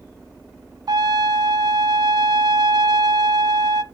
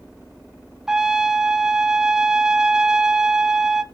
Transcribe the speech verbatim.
(no speech)